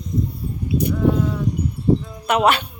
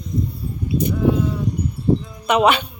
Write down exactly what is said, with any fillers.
uh, tawan.